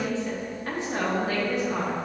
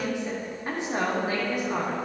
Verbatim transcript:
season. And so, late this autumn,